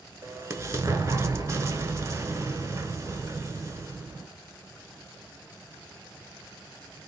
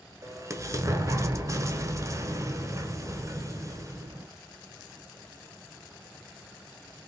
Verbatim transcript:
(no speech)